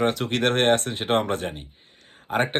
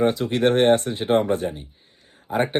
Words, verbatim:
আপনারা চৌকিদার হয়ে আছেন সেটাও আমরা জানি। আরেকটা